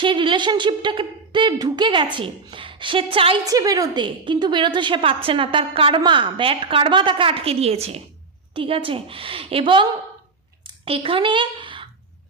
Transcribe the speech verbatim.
সে রিলেশনশিপটাকে ঢুকে গেছে, সে চাইছে বেরোতে কিন্তু বেরোতে সে পাচ্ছে না, তার কার্মা, ব্যাড কার্মা তাকে আটকে দিয়েছে, ঠিক আছে। এবং এখানে